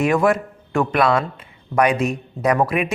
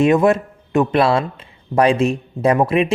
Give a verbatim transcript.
favor to plan by the Democratic